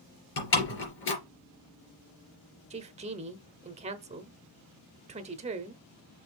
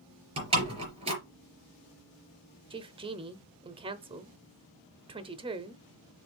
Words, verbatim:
G for Genie in cancel. twenty-two.